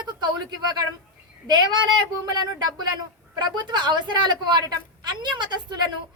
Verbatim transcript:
కౌలుకి ఇవ్వడం, దేవాలయ భూములను డబ్బులను ప్రభుత్వ అవసరాలకు వాడటం, అన్య మతస్థులను